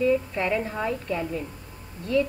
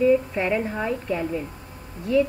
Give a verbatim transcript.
Fahrenheit, Kelvin, ये